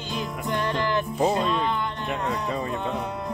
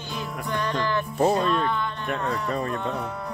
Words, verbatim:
Boy, you gotta go, you better.